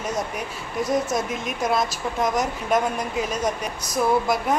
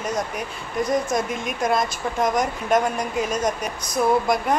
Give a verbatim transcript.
जाते. तसेच दिल्लीत राजपथावर झेंडावंदन केले जाते. सो बघा